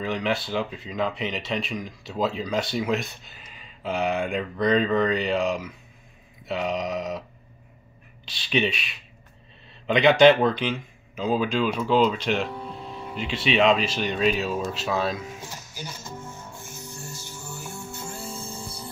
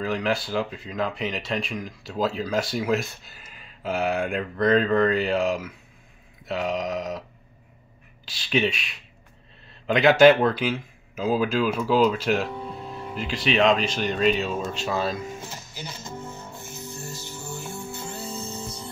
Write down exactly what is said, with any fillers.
really mess it up if you're not paying attention to what you're messing with. Uh, they're very, very um, uh, skittish. But I got that working. Now what we'll do is we'll go over to, as you can see, obviously the radio works fine.